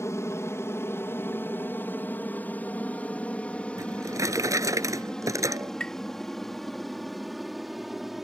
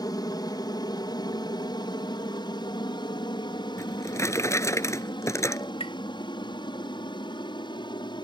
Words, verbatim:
(no speech)